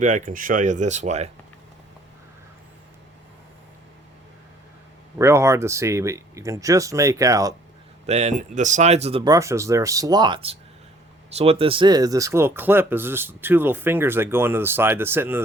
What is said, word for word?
Maybe I can show you this way. Real hard to see, but you can just make out then the sides of the brushes, they're slots. So what this is, this little clip is just two little fingers that go into the side that sit into the